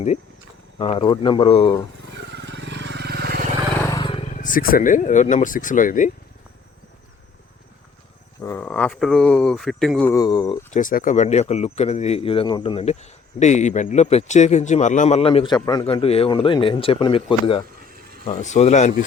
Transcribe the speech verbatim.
Road number six అండి, road number సిక్స్లో ఇది. ఆఫ్టర్ ఫిట్టింగ్ చేశాక బెడ్ యొక్క లుక్ అనేది ఈ విధంగా ఉంటుందండి. అంటే ఈ బెడ్లో ప్రత్యేకించి మరలా మరలా మీకు చెప్పడానికంటూ ఏమి ఉండదు. నేను చెప్పిన మీకు కొద్దిగా సోదిలా అనిపిస్తుంది.